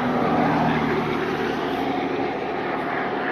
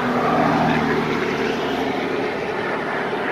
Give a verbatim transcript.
(no speech)